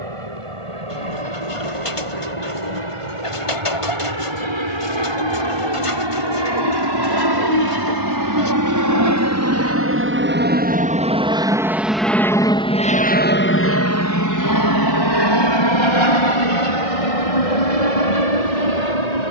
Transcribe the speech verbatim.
(no speech)